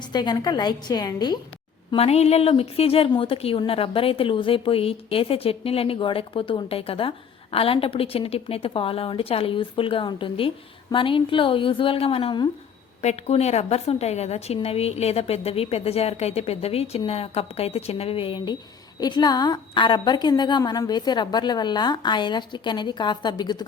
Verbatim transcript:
నచ్చితే కనుక లైక్ చేయండి. మన ఇళ్లలో మిక్సీ జార్ మూతకి ఉన్న రబ్బర్ అయితే లూజ్ అయిపోయి వేసే చట్నీలన్నీ గోడెక్కిపోతూ ఉంటాయి కదా, అలాంటప్పుడు ఈ చిన్న టిప్ని అయితే ఫాలో అవ్వండి, చాలా యూస్ఫుల్గా ఉంటుంది. మన ఇంట్లో యూజువల్గా మనం పెట్టుకునే రబ్బర్స్ ఉంటాయి కదా, చిన్నవి లేదా పెద్దవి, పెద్ద జార్కి అయితే పెద్దవి, చిన్న కప్పుకి అయితే చిన్నవి వేయండి. ఇట్లా ఆ రబ్బర్ కిందగా మనం వేసే రబ్బర్ల వల్ల ఆ ఎలాస్టిక్ అనేది కాస్త బిగుతుగా